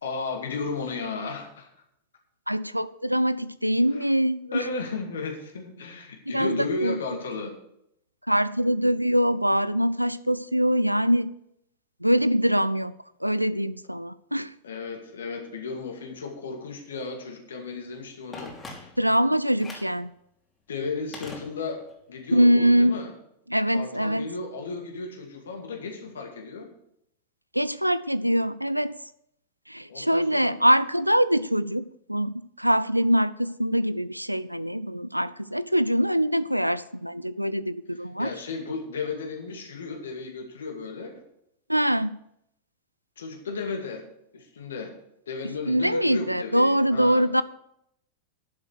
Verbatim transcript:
Aa, biliyorum onu ya. Ay çok dramatik değil mi? Evet. Gidiyor Ya dövüyor ya kadın kartalı. Kartal'ı dövüyor, bağrına taş basıyor. Yani böyle bir dram yok. Öyle diyeyim sana. Evet, evet biliyorum, o film çok korkunçtu ya. Çocukken ben izlemiştim onu. Travma çocukken. Devenin sırtında gidiyor bu, değil mi? Hmm, evet, Kartal evet. geliyor, alıyor gidiyor çocuğu falan. Bu da geç mi fark ediyor? Geç fark ediyor. Evet. Ondan Şöyle sonra arkadaydı çocuk. Bu kafilenin arkasında gibi bir şey hani bunun arkası. E, çocuğunu önüne koyarsın bence. Böyle de bir durum ya var. şey, bu deveden inmiş yürüyor, deveyi götürüyor böyle. Ha, Çocuk da devede, üstünde. Devenin önünde değil götürüyor bu miydi? deveyi. Doğru Ha. doğru da